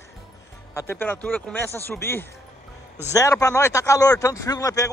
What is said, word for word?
A temperatura começa a subir. Zero pra nós, tá calor, tanto frio que nós pegamos.